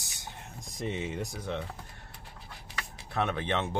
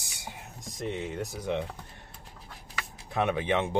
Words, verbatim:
let's see, this is a kind of a young book.